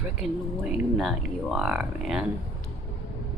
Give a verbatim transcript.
Freaking wingnut you are, man.